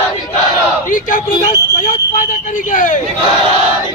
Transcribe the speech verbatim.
ಟೀಕೆ ಬ್ರದರ್ಸ್ ಭಯೋತ್ಪಾದಕರಿಗೆ